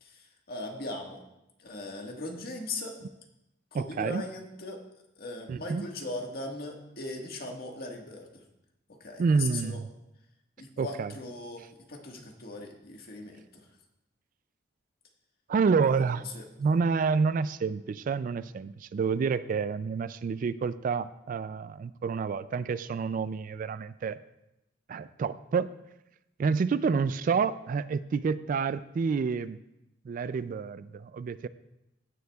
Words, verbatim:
Allora, abbiamo eh, LeBron James, Ok. Kobe Bryant, eh, Michael Mhm. Jordan e diciamo Larry Bird. Ok, questi Mm, sono i ok. quattro, i quattro giocatori di riferimento. Vediamo Allora, se... non è, non è semplice, non è semplice. Devo dire che mi ha messo in difficoltà eh, ancora una volta, anche se sono nomi veramente eh, top. Innanzitutto non so eh, etichettarti Larry Bird, obiettivamente.